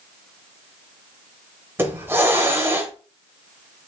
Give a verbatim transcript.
(no speech)